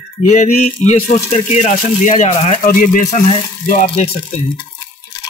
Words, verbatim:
ये यदि ये सोच करके ये राशन दिया जा रहा है और ये बेसन है जो आप देख सकते हैं,